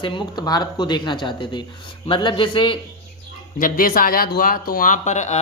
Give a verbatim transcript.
से मुक्त भारत को देखना चाहते थे। मतलब जैसे जब देश आज़ाद हुआ तो वहाँ पर